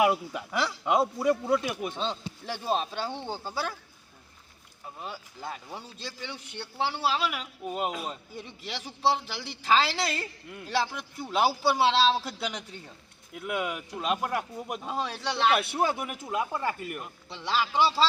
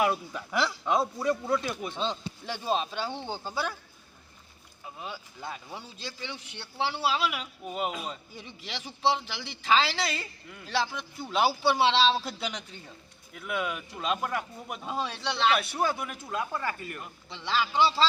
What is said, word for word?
મારો તું તાર હા હા પૂરે પૂરો ટેકો છે એટલે જો આપણે હું ખબર હવે લાડવાનું જે પેલું શેકવાનું આવે ને ઓવા ઓવા એ ગેસ ઉપર જલ્દી થાય નહીં એટલે આપણે ચૂલા ઉપર મારા આ વખત ગણતરી છે એટલે ચૂલા પર રાખવું બધું હા એટલે કશું વાંધો ને ચૂલા પર રાખી લ્યો પણ લાકડો